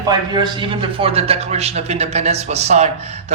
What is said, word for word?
Five years, even before the Declaration of Independence was signed, the